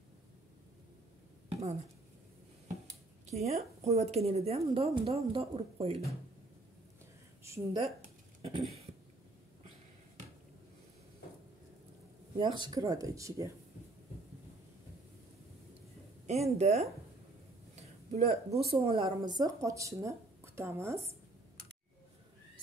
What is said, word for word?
Mana. Keyin qo'yayotgan yerida ham bundoq, bundoq, bundoq urib qo'yinglar. Shunda yaxshi kiradi ichiga. Endi bu so'g'inlarimizni qotishini kutamiz.